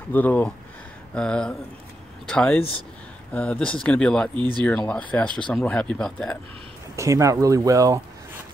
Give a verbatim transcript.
little uh, ties, uh, this is going to be a lot easier and a lot faster, so I'm real happy about that. It came out really well.